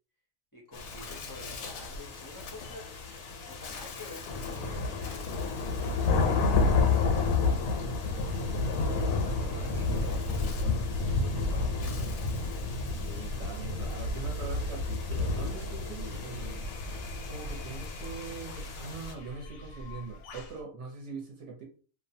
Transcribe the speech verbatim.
y compite por estar. Una cosa, o sea, nada que ver con sí, está muy raro. ¿Quién no acaba el capítulo? ¿No me estoy confundiendo? Ah, no, no, yo me estoy confundiendo. Otro, no sé si viste ese capítulo.